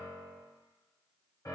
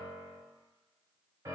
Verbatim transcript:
(no speech)